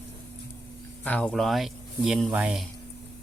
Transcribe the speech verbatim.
อา หกร้อย เย็นไว